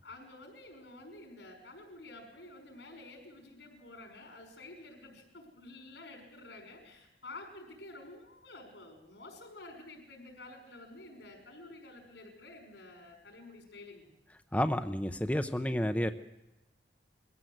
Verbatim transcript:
அங்க வந்து இவங்க வந்து இந்த தலைமுடிய அப்படியே வந்து மேல ஏத்தி வச்சுக்கிட்டே போறாங்க. அது சைடுல இருக்கிறது ஃபுல்லா எடுத்துடுறாங்க. பார்க்கறதுக்கே ரொம்ப இப்போ மோசமா இருக்குது. இப்ப இந்த காலத்துல வந்து இந்த கல்லூரி காலத்துல இருக்கிற இந்த தலைமுடி ஸ்டைலிங். ஆமா, நீங்க சரியா சொன்னீங்க. நெறைய